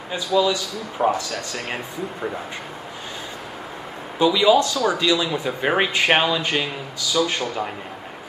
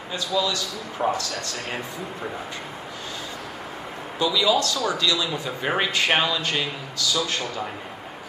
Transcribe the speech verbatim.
as well as food processing and food production. But we also are dealing with a very challenging social dynamic.